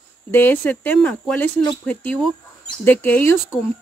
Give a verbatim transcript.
de ese tema? ¿Cuál es el objetivo de que ellos compartan